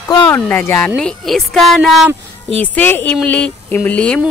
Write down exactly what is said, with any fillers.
कौन न जाने इसका नाम। इसे इमली इमली